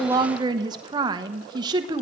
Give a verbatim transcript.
longer in his prime, he should be